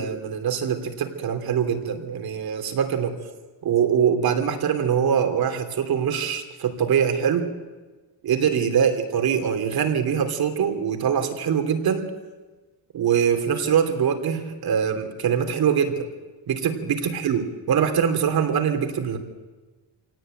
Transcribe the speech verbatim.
من الناس اللي بتكتب كلام حلو جدا، يعني سيبك انه و- وبعدين محترم ان هو واحد صوته مش في الطبيعي حلو، قدر يلاقي طريقة يغني بيها بصوته ويطلع صوت حلو جدا، وفي نفس الوقت بيوجه آم، كلمات حلوة جدا. بيكتب بيكتب حلو، وانا بحترم بصراحة المغني اللي بيكتب